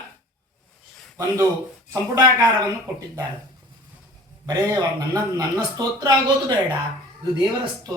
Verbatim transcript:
ಒಂದು ಸಂಪುಟಾಕಾರವನ್ನು ಕೊಟ್ಟಿದ್ದಾರೆ. ಬರೇ ನನ್ನ ನನ್ನ ಸ್ತೋತ್ರ ಆಗೋದು ಬೇಡ, ಇದು ದೇವರ ಸ್ತೋತ್ರ.